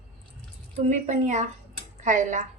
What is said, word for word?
तुम्ही पण या खायला.